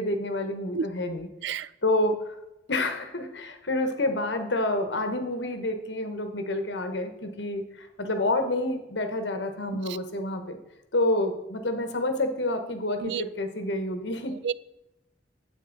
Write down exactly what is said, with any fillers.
देखने वाली मूवी तो है नहीं। तो फिर उसके बाद अ, आधी मूवी देख के हम लोग निकल के आ गए क्योंकि मतलब और नहीं बैठा जा रहा था हम लोगों से वहाँ पे। तो मतलब मैं समझ सकती हूँ आपकी गोवा की ये ट्रिप कैसी गई होगी। ये